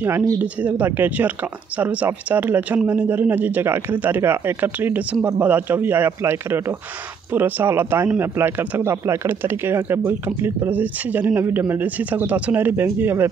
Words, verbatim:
yani hidde-sideeda cashier-ka service officer election manager ने जगह आखिरी तारीख इकतीस दिसंबर दो हज़ार चौबीस आया अप्लाई करे तो पूरा साल अताइन में अप्लाई कर सकता अप्लाई करे तरीके का कोई कंप्लीट प्रोसेस जाने ना वीडियो में दिसी सकता सुनहरी बैंक की